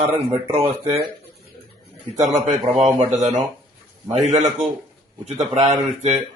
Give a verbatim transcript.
metro వస్తే ఇతరులపై ప్రభావం పడ్డదనో, మహిళలకు ఉచిత ప్రయాణం ఇస్తే